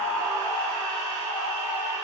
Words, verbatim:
(no speech)